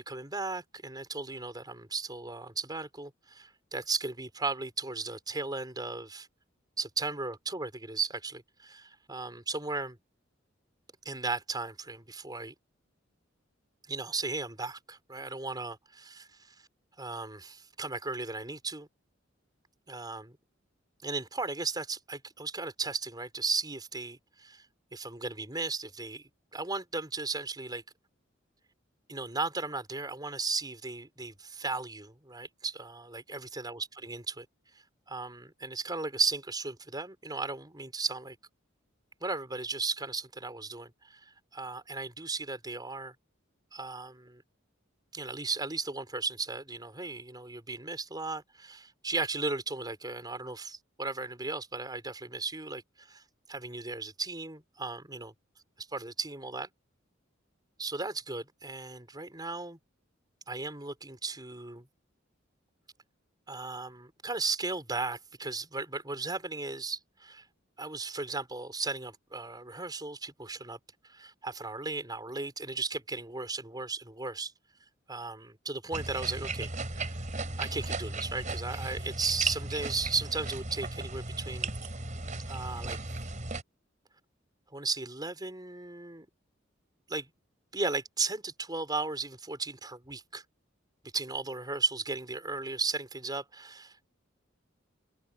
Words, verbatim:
coming back, and I told her, you know, that I'm still uh, on sabbatical. That's going to be probably towards the tail end of September or October, I think it is actually, um, somewhere in that time frame before I, you know, say, hey, I'm back, right? I don't want to um, come back earlier than I need to. Um, and in part, I guess that's I, I was kind of testing, right, to see if they if I'm going to be missed, if they, I want them to essentially like, you know, now that I'm not there, I want to see if they they value, right, uh, like everything I was putting into it. Um, and it's kind of like a sink or swim for them. You know, I don't mean to sound like whatever, but it's just kind of something I was doing. Uh, and I do see that they are, um, you know, at least at least the one person said, you know, hey, you know, you're being missed a lot. She actually literally told me like, uh, you know, I don't know if whatever anybody else, but I, I definitely miss you. Like having you there as a team, um, you know, as part of the team, all that. So that's good. And right now, I am looking to um, kind of scale back because but, but what was happening is I was, for example, setting up uh, rehearsals. People showing up half an hour late, an hour late, and it just kept getting worse and worse and worse, um, to the point that I was like, okay, I can't keep doing this, right? Because I, I, it's some days, sometimes it would take anywhere between, uh, like, I want to say eleven, like, yeah, like ten to twelve hours, even fourteen per week between all the rehearsals, getting there earlier, setting things up.